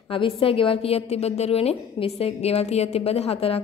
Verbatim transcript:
විස්සයි ගෙවල් කීයක් තිබ්බද දරුවනේ? විස්සයි ගෙවල් කීයක් තිබ්බද? හතරක්